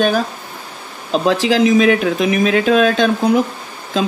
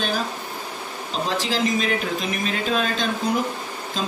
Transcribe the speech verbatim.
जाएगा। अब बचेगा न्यूमरेटर, तो न्यूमरेटर वाले टर्म को हम लोग